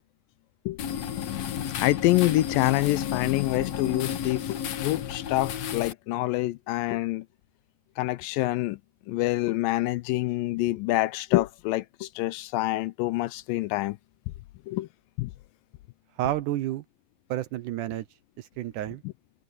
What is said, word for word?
I think the challenge is finding ways to use the good stuff like knowledge and connection while managing the bad stuff like stress and too much screen time. How do you personally manage screen time?